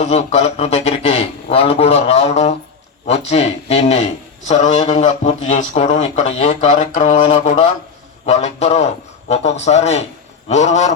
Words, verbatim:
Collector దగ్గరికి వాళ్ళు కూడా రావడం, వచ్చి దీన్ని శరవేగంగా పూర్తి చేసుకోవడం. ఇక్కడ ఏ కార్యక్రమం అయినా కూడా వాళ్ళిద్దరూ ఒక్కొక్కసారి వేరు వేరు